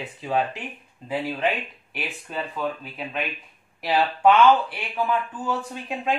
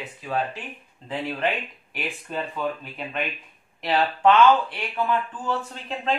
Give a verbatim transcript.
S Q R T. Then you write a square for, we can write uh, pow a comma two also we can write.